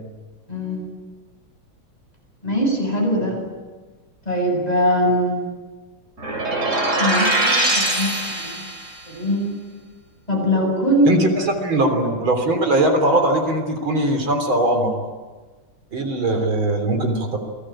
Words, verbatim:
مم. ماشي، حلو ده. طيب آم، طب لو كنت. انت مثلا لو لو في يوم من الايام اتعرض عليك ان انت تكوني شمس او قمر، ايه اللي ممكن تختاري؟